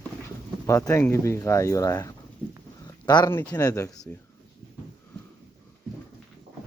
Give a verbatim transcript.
Paten gibi kayıyor ayak. Karın içine dök suyu.